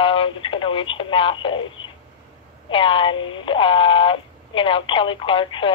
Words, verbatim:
that's going to reach the masses. And, uh, you know, Kelly Clarkson